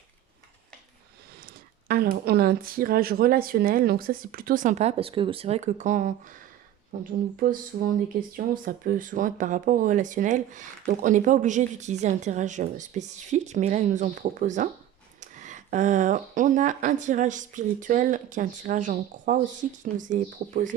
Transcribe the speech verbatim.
Alors, on a un tirage relationnel, donc ça c'est plutôt sympa parce que c'est vrai que quand, quand on nous pose souvent des questions, ça peut souvent être par rapport au relationnel. Donc on n'est pas obligé d'utiliser un tirage spécifique, mais là il nous en propose un. Euh, on a un tirage spirituel qui est un tirage en croix aussi qui nous est proposé.